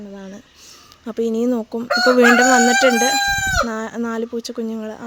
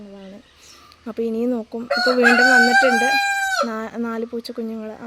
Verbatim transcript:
അതാണ്. അപ്പോൾ ഇനിയും നോക്കും. ഇപ്പോൾ വീണ്ടും വന്നിട്ടുണ്ട് നാല് പൂച്ച കുഞ്ഞുങ്ങൾ.